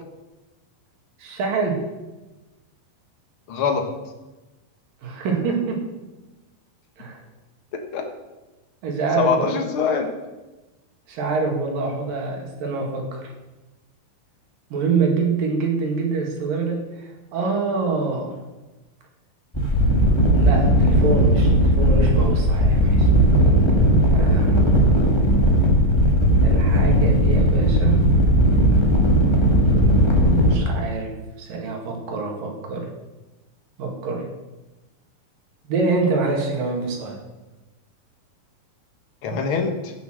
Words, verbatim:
الشحن. غلط. مش عارف. سبعتاشر سؤال. مش عارف والله، اقعد استنى افكر. مهمة جدا جدا جدا الاستخدام ده. اه لا التليفون، مش التليفون مش ماوس صحيح. ماشي. آه. الحاجة دي يا باشا مش عارف، ثانية افكر افكر افكر. اديني انت معلش كمان في سؤال. كمان هنت.